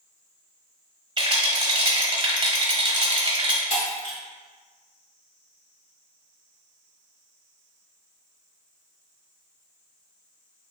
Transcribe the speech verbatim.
(no speech)